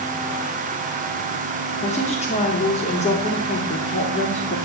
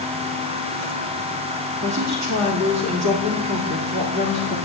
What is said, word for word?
Was it to try and use and drop in concrete, not rent concrete?